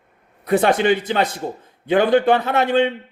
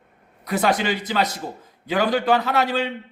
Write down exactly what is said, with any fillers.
그 사실을 잊지 마시고 여러분들 또한 하나님을